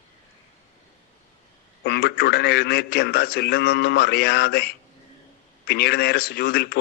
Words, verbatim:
കുമ്പിട്ടുടൻ എഴുന്നേറ്റ് എന്താ ചൊല്ലുന്നൊന്നും അറിയാതെ പിന്നീട് നേരെ സുജൂദിൽ